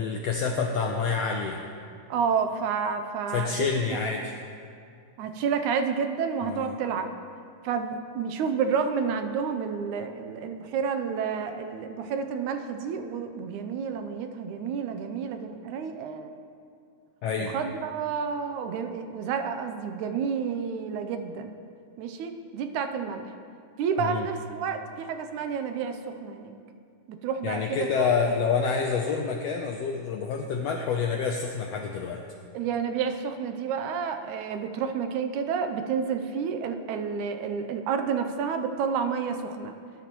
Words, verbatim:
الكثافه بتاع الميه عاليه. اه ف ف فتشيلني عادي. هتشيلك عادي جدا وهتقعد تلعب. فبنشوف بالرغم ان عندهم البحيره بحيره الملح دي وجميله، ميتها جميله جميله جميله رايقه ايوه وخضراء وزرقاء قصدي وجميله جدا. ماشي، دي بتاعت الملح. في بقى في نفس الوقت في حاجه اسمها الينابيع السخنه هناك، بتروح يعني كده لو انا عايز ازور مكان ازور بحيره الملح والينابيع السخنه لحد دلوقتي. الينابيع السخنه دي بقى بتروح مكان كده بتنزل فيه ال ال ال الارض نفسها بتطلع ميه سخنه،